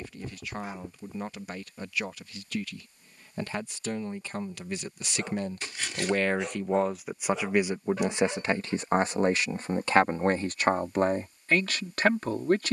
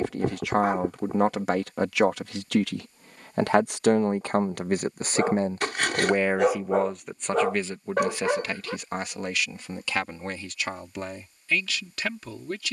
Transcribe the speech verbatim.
if his child would not abate a jot of his duty, and had sternly come to visit the sick man, aware as he was that such a visit would necessitate his isolation from the cabin where his child lay. Ancient temple, which